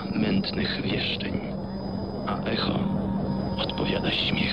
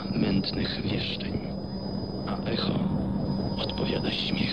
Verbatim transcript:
mętnych wieszczeń, a echo odpowiada śmiechem.